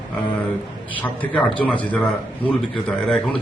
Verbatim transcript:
সাত থেকে আটজন আছে যারা মূল বিক্রেতা, এরা এখনো